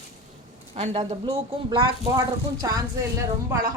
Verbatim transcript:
and அந்த ப்ளூக்கும் black பார்டருக்கும் சான்ஸே இல்லை, ரொம்ப அழகாக